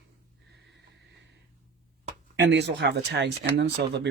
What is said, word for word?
And these will have the tags in them, so they'll be